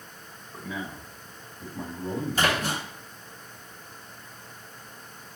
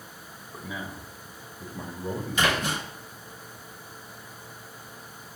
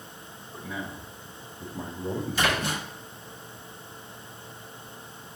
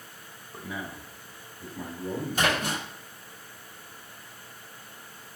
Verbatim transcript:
But now, with my growing